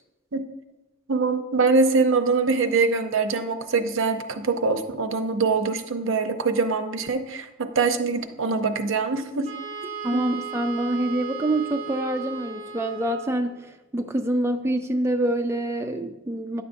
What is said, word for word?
Tamam. Ben de senin odana bir hediye göndereceğim. O kıza güzel bir kapak olsun. Odanı doldursun böyle kocaman bir şey. Hatta şimdi gidip ona bakacağım. Tamam, sen bana hediye bak ama çok para harcama lütfen. Zaten bu kızın lafı içinde böyle